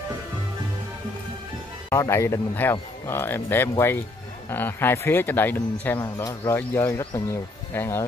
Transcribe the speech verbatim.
Đó, đại gia đình mình thấy không? Đó, em để em quay à, hai phía cho đại đình xem, đó rơi rơi rất là nhiều, đang ở